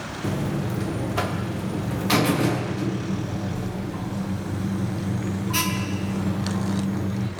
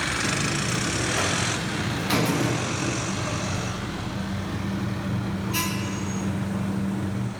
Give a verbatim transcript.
(no speech)